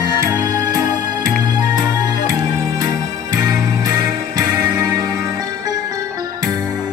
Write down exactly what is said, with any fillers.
(no speech)